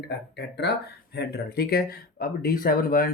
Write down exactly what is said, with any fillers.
Tetrahedral, ठीक है। अब डी सेवन वन